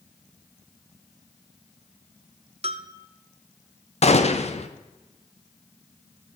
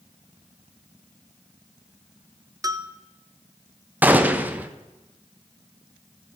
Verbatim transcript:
(no speech)